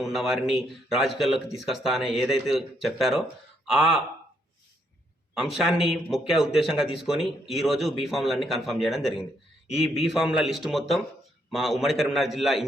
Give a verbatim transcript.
ఉన్న వారిని రాజకీయాల్లోకి తీసుకొస్తా అని ఏదైతే చెప్పారో ఆ అంశాన్ని ముఖ్య ఉద్దేశంగా తీసుకొని ఈరోజు బీ ఫామ్లన్నీ కన్ఫర్మ్ చేయడం జరిగింది. ఈ బీ ఫామ్ల లిస్టు మొత్తం మా ఉమ్మడి కరీంనగర్ జిల్లా